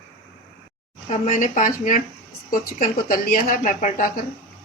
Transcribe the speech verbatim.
अब मैंने पाँच मिनट इसको चिकन को तल लिया है। मैं पलटा कर